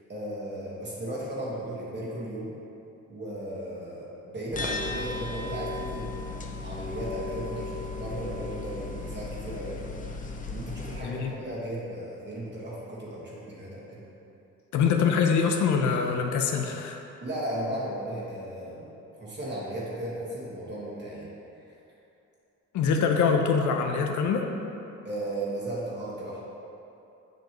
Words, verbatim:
آه بس دلوقتي طبعا مفتوح اجباري كل يوم. وبعيدا عن الكليه ان انت قاعد في عمليات او كده، فانت مش بتتمرن او انت بتساعد في فرقه او كده، ان انت تشوف الحاجه دي كلها غير غير اللي بتقراها في الكتب او تشوف فيديوهات او كده. طب انت بتعمل حاجه زي دي اصلا ولا ولا مكسل؟ لا لا انا بعمل والله، ده خصوصا العمليات وكده بحس ان الموضوع ممتع يعني. نزلت قبل كده مع دكتور عمليات والكلام ده؟ آه نزلت اه جراحه.